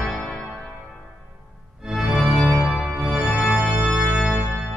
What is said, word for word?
(no speech)